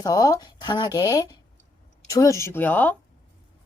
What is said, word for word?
그래서 강하게 조여주시고요.